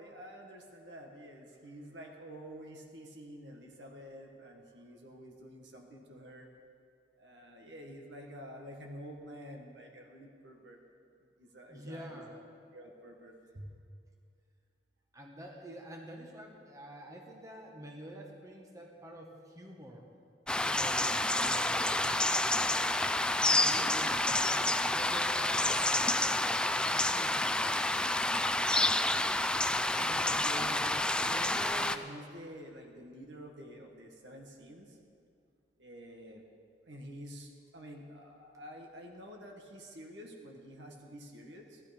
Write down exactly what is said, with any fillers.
I understand that, yes, he's like always teasing Elizabeth and he's always doing something to her. Uh, yeah, he's like a, like an old man, like a really pervert. He's a, he's yeah. a, he's a real pervert. And that, and that is why uh, I think that Meliodas brings that part of humor. Seven scenes, uh, and he's, I mean, uh, I, I know that he's serious when he has to be serious,